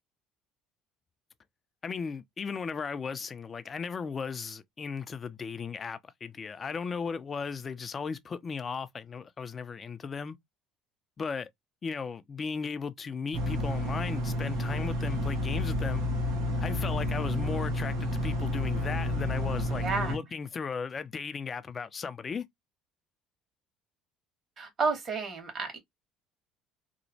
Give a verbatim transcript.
I mean, even whenever I was single, like, I never was into the dating app idea. I don't know what it was. They just always put me off. I know I was never into them. But, you know, being able to meet people online, spend time with them, play games with them, I felt like I was more attracted to people doing that than I was like Yeah. looking through a, a dating app about somebody. Oh, same. I